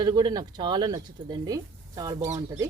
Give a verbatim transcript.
అది కూడా నాకు చాలా నచ్చుతుందండి, చాలా బాగుంటుంది.